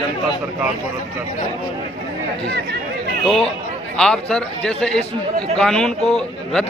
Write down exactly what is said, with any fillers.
जनता सरकार को रद्द करते हैं। जी तो आप सर जैसे इस कानून को रद्द